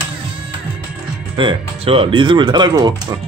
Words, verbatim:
네, 저 리듬을 타라고.